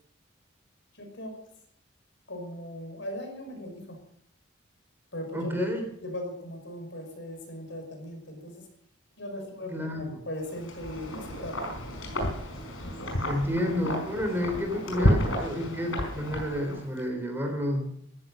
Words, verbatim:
Yo tengo como al año me lo dijo. Pero pues okay. Yo he llevado como todo un proceso, un tratamiento, entonces yo lo estuve claro. presente y visitado. Entiendo. Órale, qué peculiar. ¿Y qué manera de sobrellevarlo?